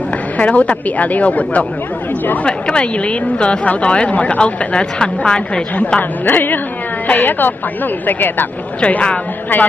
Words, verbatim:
係咯，好特別啊！呢、這個活動。今日 Elaine 個手袋咧同埋個 outfit 咧襯翻佢哋張凳，係啊，係一個粉紅色嘅凳，最啱。係啊。